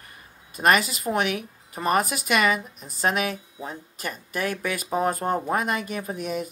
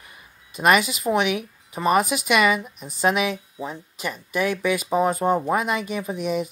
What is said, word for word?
Tonight is forty, tomorrow is ten, and Sunday one ten. Day baseball as well. One night game for the A's.